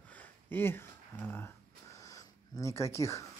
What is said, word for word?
И э, никаких